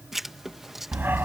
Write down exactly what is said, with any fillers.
(no speech)